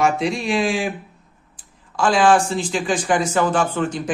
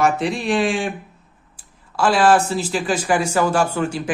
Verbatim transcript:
baterie. Alea sunt niște căști care se aud absolut impecabile.